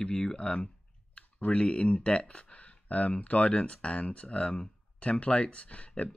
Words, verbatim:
give you um, really in-depth um, guidance and um, templates. It,